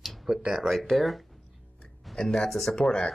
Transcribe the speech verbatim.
Put that right there. And that's a support axis.